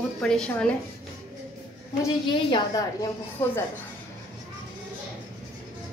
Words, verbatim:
बहुत परेशान है, मुझे ये याद आ रही है बहुत ज़्यादा।